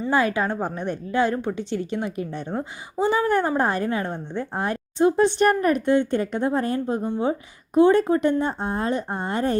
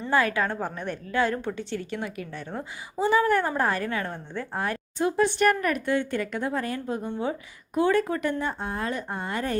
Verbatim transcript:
നന്നായിട്ടാണ് പറഞ്ഞത്. എല്ലാവരും പൊട്ടിച്ചിരിക്കുന്നൊക്കെ ഉണ്ടായിരുന്നു. മൂന്നാമതായി നമ്മുടെ ആര്യനാണ് വന്നത്. ആര്യൻ സൂപ്പർ സ്റ്റാറിൻ്റെ അടുത്ത് ഒരു തിരക്കഥ പറയാൻ പോകുമ്പോൾ കൂടെ കൂട്ടുന്ന ആൾ ആരായി